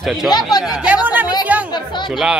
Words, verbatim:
Llevo una misión. Chulada.